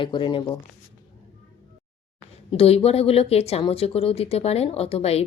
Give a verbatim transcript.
করে নেব। দই বড়াগুলোকে চামচে করেও দিতে পারেন অথবা এই